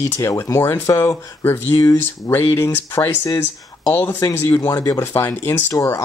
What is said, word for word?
detail with more info, reviews, ratings, prices, all the things that you would want to be able to find in store or